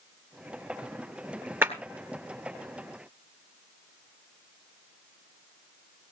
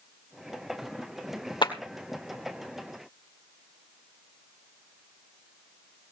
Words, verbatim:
(no speech)